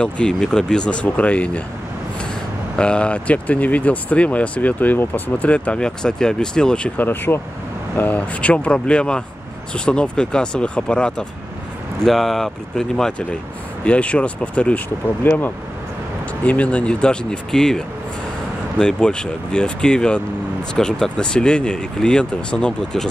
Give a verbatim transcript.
Мелкий микробизнес в Украине. А, те, кто не видел стрима, я советую его посмотреть. Там я, кстати, объяснил очень хорошо, а, в чем проблема с установкой кассовых аппаратов для предпринимателей. Я еще раз повторюсь, что проблема именно не, даже не в Киеве наибольшая, где в Киеве, скажем так, население и клиенты в основном платежеспособны.